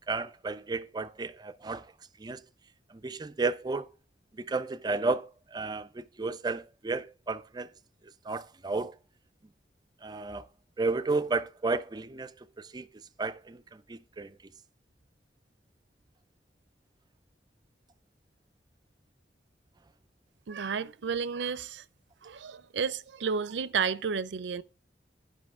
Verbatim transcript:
can't validate what they have not experienced. Ambition, therefore, becomes a dialogue uh, with yourself where confidence is not loud, uh, bravado, but quiet willingness to proceed despite incomplete guarantees. That willingness is closely tied to resilience.